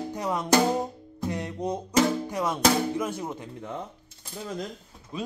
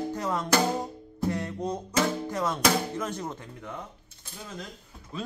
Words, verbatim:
태왕고, 태고, 은, 태왕고 이런 식으로 됩니다. 그러면은